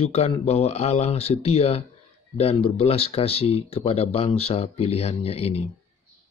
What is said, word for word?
menunjukkan bahwa Allah setia dan berbelas kasih kepada bangsa pilihannya ini.